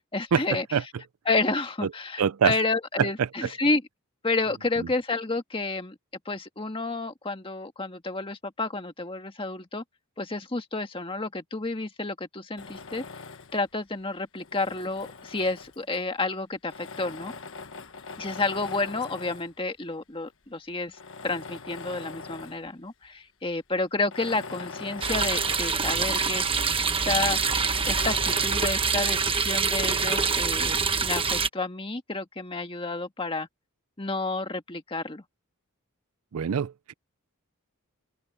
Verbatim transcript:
Este, pero To total. pero, este, sí, pero creo que es algo que, mm, eh, pues, uno cuando cuando te vuelves papá, cuando te vuelves adulto, pues, es justo eso, ¿no? Lo que tú viviste, lo que tú sentiste, tratas de no replicarlo si es, eh, algo que te afectó, ¿no? Si es algo bueno, obviamente lo lo lo sigues transmitiendo de la misma manera, ¿no? Eh, pero creo que la conciencia de de saber que esta esta actitud, esta decisión de ellos, eh, me afectó a mí, creo que me ha ayudado para no replicarlo. Bueno,